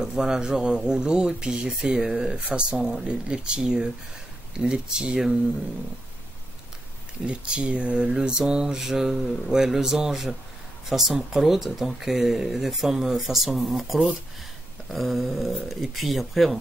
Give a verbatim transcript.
Voilà, genre rouleau, et puis j'ai fait euh, façon les, les petits euh, les petits euh, les petits euh, losanges, euh, ouais, losanges façon mqroud, donc euh, des formes façon mqroud, euh, et puis après on